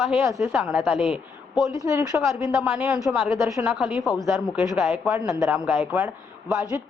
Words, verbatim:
आहे असे सांगण्यात आले। पोलीस निरीक्षक अरविंद माने यांच्या मार्गदर्शनाखाली फौजदार मुकेश गायकवाड, नंदराम गायकवाड, वाजिद